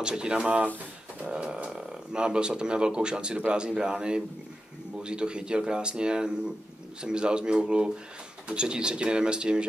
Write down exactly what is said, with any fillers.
Třetina má, má byl se tam měl velkou šanci do prázdné brány, Bouzí to chytil krásně, se mi zdál z mého úhlu. Do třetí třetiny jdeme s tím, že